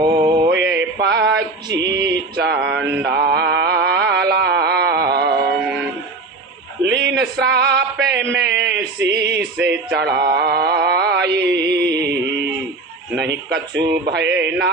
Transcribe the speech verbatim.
ओये पाची चांडाला लीन श्रापे में शीसे चढ़ाई नहीं कछु भय ना